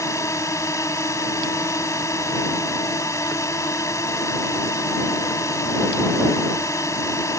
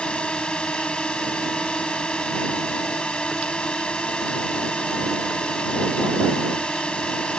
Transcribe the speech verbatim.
(no speech)